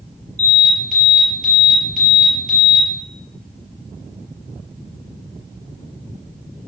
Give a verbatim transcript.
(no speech)